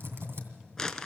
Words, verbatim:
(no speech)